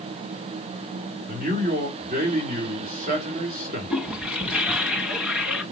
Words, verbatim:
The New York Daily News Saturday Standard.